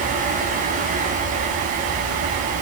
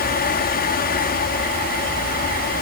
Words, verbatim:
(no speech)